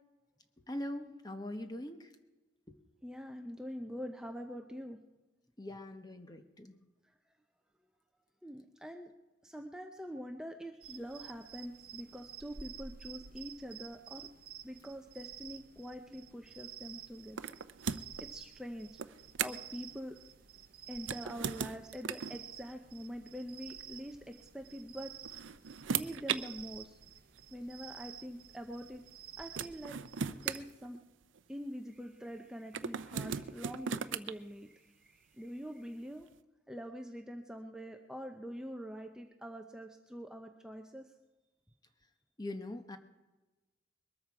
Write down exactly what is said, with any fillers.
Hello, how are you doing? Yeah, I'm doing good. How about you? Yeah, I'm doing great too. And sometimes I wonder if love happens because two people choose each other or because destiny quietly pushes them together. It's strange how people enter our lives at the exact moment when we least expect it but need them the most. Whenever I think about it, I feel like there is some invisible thread connecting hearts long before they meet. Do you believe love is written somewhere, or do you write it ourselves through our choices? You know,